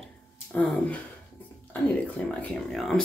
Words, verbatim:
Um, I need to clean my camera, y'all.